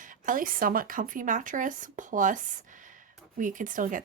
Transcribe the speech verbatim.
at least somewhat comfy mattress, plus we could still get